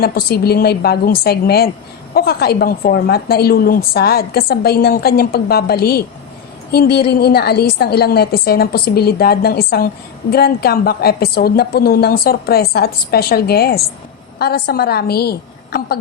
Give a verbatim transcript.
na posibleng may bagong segment o kakaibang format na ilulunsad kasabay ng kanyang pagbabalik. Hindi rin inaalis ng ilang netizen ang posibilidad ng isang grand comeback episode na puno ng sorpresa at special guest. Para sa marami, ang pag